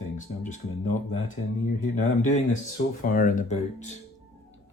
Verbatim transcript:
things. Now I'm just going to knock that in here. here. Now I'm doing this so far in about